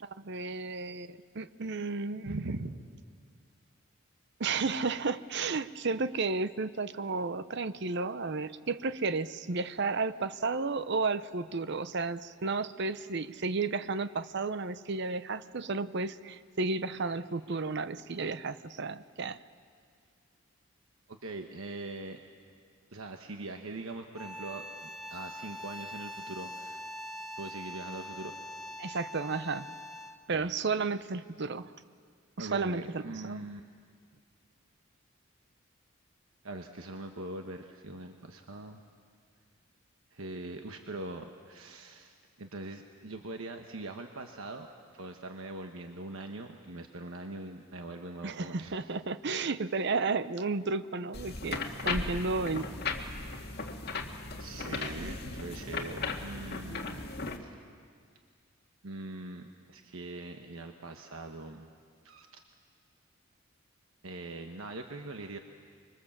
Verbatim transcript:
A ver. mm, Siento que este está como tranquilo. A ver, ¿qué prefieres? ¿Viajar al pasado o al futuro? O sea, ¿no más puedes se- seguir viajando al pasado una vez que ya viajaste o solo puedes seguir viajando al futuro una vez que ya viajaste? O sea, ya. Ok, eh, o sea, si viajé, digamos, por ejemplo, a, a cinco años en el futuro, ¿puedo seguir viajando al futuro? Exacto, ajá. Pero solamente es el futuro. O Ok, solamente es ok. el pasado. mm, claro, es que solo me puedo volver según el pasado. Eh, ush, pero entonces yo podría, si viajo al pasado, puedo estarme devolviendo un año y me espero un año y me vuelvo y me vuelvo un año. Estaría un truco, ¿no? De que entiendo el... Sí, puede ser. Mm, mm, es que ir al pasado. Eh, no, yo creo que elegiría.